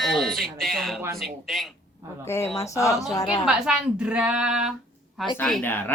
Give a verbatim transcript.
Oh. Sing teng, sing teng. Oke, masuk suara. Mungkin Mbak Sandra Hasandara.